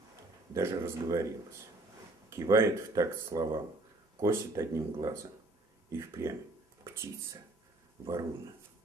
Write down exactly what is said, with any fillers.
Даже разговорилась. Кивает в такт словам, косит одним глазом. И впрямь птица, ворона.